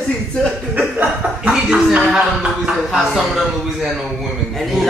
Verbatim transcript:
He just said how the movies, how some of them movies had no women. And